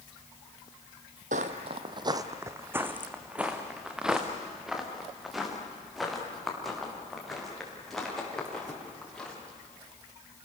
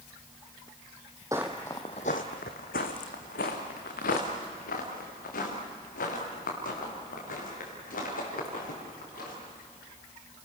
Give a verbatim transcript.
(no speech)